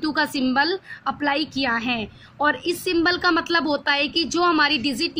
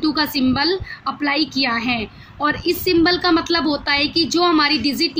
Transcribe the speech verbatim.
To का symbol apply किया है। और इस सिंबल का मतलब होता है कि जो हमारी डिजिट